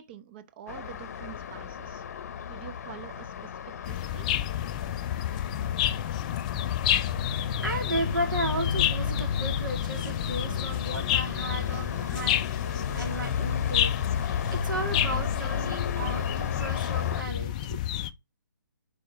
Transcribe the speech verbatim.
with all the different spices. Should you follow a specific recipe? I did, but I also posted a quick recipe based on what I had on my mind and liking the taste. It's all about serving or fresh or planning.